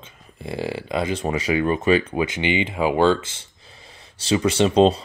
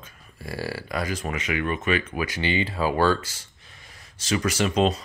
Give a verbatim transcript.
And I just want to show you real quick what you need, how it works. Super simple.